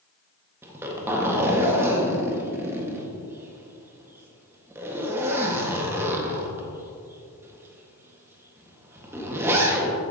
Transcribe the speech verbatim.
(no speech)